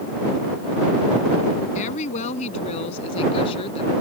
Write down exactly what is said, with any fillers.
Every well he drills is a gusher that